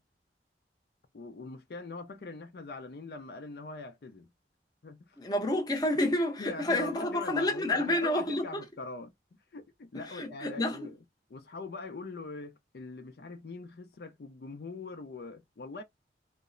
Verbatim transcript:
و- والمشكله ان هو فاكر ان احنا زعلانين لما قال ان هو هيعتزل. مبروك يا حبيبي. يعني هو احنا فاكر ان فرحانين لك من اللعيبه قلبنا هتروح وترجع في والله. القرار. لا ويعني ده و- واصحابه بقى يقول له اللي مش عارف مين خسرك والجمهور و... والله